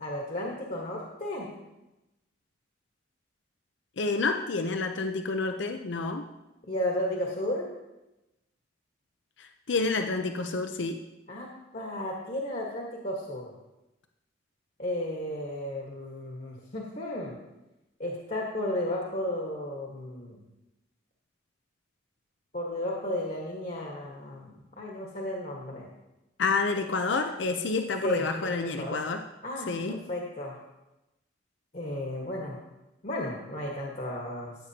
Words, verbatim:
al Atlántico Norte. Eh, no tiene el Atlántico Norte, no. ¿Y el Atlántico Sur? Tiene el Atlántico Sur, sí. Ah, pa, tiene el Atlántico Sur. Eh, está por debajo, por debajo de la línea, ay, no sale el nombre. Ah, ¿del Ecuador? Eh, sí, está por sí, debajo de la línea del Ecuador. Ah, sí. Perfecto. Eh, bueno, bueno, no hay tantos